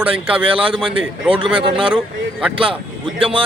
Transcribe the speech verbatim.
కూడా ఇంకా వేలాది మంది రోడ్ల మీద ఉన్నారు. అట్లా ఉద్యమ